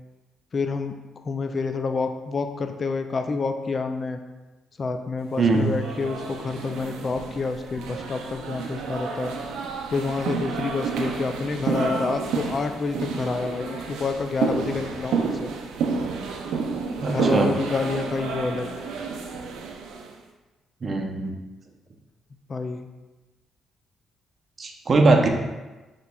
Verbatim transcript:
फिर हम घूमे फिरे थोड़ा वॉक वॉक करते हुए, काफ़ी वॉक किया हमने साथ में। बस में बैठ के उसको घर तक मैंने ड्रॉप किया, उसके बस स्टॉप तक जहाँ पे उसका रहता है। फिर वहाँ से दूसरी बस लेके अपने घर आया, रात को आठ बजे तक घर आया भाई। सुबह का ग्यारह बजे का निकला हूँ से। अच्छा, गालियाँ खाई वो अलग भाई। कोई बात नहीं।